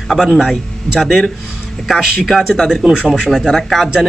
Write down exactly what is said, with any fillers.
আবার নাই, যাদের কাজ শিখা আছে তাদের কোনো সমস্যা নাই, যারা কাজ জানে